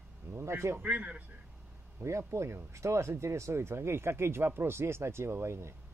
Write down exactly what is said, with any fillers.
Ну, на тему... Украины и России. Ну, я понял. Что вас интересует? Какие-нибудь вопросы есть на тему войны?